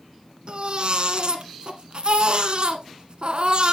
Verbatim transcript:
(no speech)